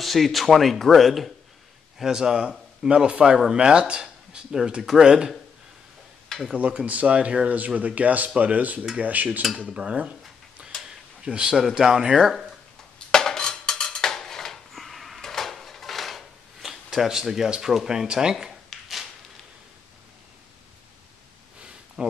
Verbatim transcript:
C twenty grid. It has a metal fiber mat. There's the grid. Take a look inside here. This is where the gas spud is, where the gas shoots into the burner. Just set it down here. Attach to the gas propane tank.